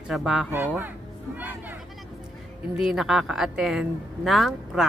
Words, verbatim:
trabaho, hindi nakaka-attend ng practice.